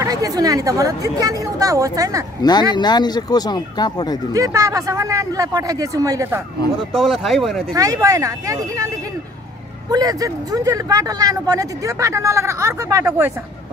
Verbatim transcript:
पठाइदिन्छु नानी त मलाई त्यहाँदेखि उता होस् छैन नानी नानी चाहिँ कोसँग कहाँ पठाइदिनु त्यो बाबासँग नानीलाई पठाइदिएछु मैले त तपाईँलाई थाहै भएन थाहै भएन त्यहाँदेखि अन्तदेखि उसले जुन चाहिँ बाटो लानु पर्ने थियो त्यो बाटो नलगेर अर्को बाटो गएछ